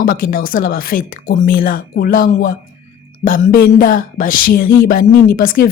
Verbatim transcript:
bakenda kosala ba fête komela kulangwa bambenda ba chéri ba nini parce que